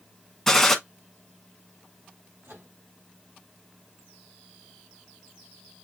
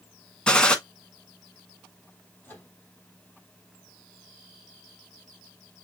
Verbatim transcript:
(no speech)